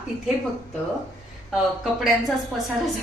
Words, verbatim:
तिथे फक्त कपड्यांचाच पसारा